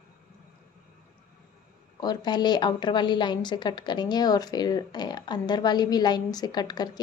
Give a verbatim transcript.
और पहले आउटर वाली लाइन से कट करेंगे और फिर अंदर वाली भी लाइन से कट करके